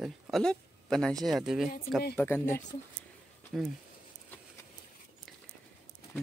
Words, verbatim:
अलग बनाइसे यादे बे कब पकन दे